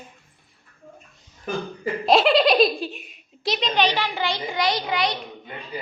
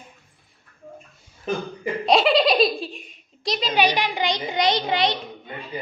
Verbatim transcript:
Keep in right hand, right, right, right.